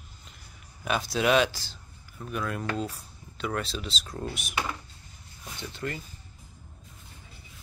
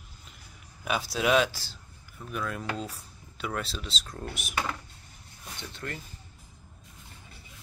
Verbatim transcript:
After that, I'm gonna remove the rest of the screws. One, two, three.